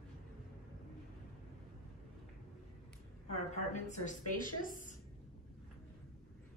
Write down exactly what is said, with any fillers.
Our apartments are spacious.